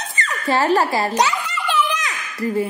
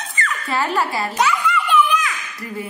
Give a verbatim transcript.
Kerala, Kerala. Kerala.